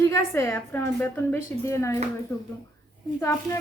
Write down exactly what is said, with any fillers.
ঠিক আছে, আপনি আমার বেতন বেশি দিয়ে না এভাবে ঠকবেন, কিন্তু আপনার